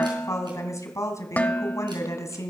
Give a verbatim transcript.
followed by Mister Balderby, who wondered at his